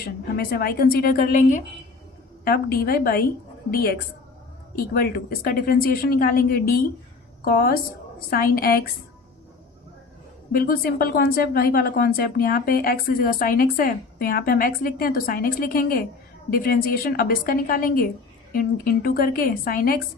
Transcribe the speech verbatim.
हम इसे y consider कर लेंगे। अब D Y by D x equal to, इसका डिफ्रेंसिएशन निकालेंगे, डी कॉस साइन एक्स, बिल्कुल सिंपल कॉन्सेप्ट, वही वाला कॉन्सेप्ट। यहाँ पे x की जगह साइन एक्स है तो यहाँ पे हम x लिखते हैं तो साइन एक्स लिखेंगे। डिफ्रेंसिएशन अब इसका निकालेंगे, इन इंटू करके साइन एक्स